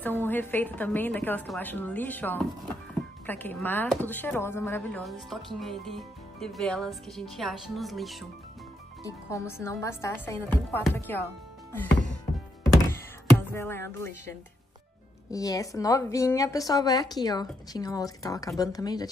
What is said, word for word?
São refeitas também, daquelas que eu acho no lixo, ó. Pra queimar, tudo cheirosa, maravilhosa. Estoquinho aí de, de velas que a gente acha nos lixos. E como se não bastasse, ainda tem quatro aqui, ó. As velinhas do lixo, gente. E essa novinha, pessoal, vai aqui, ó. Tinha uma outra que tava acabando também, já